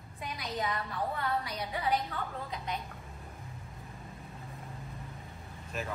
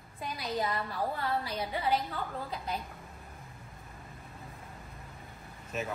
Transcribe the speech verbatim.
Xe này mẫu này rất là đang hot luôn các bạn.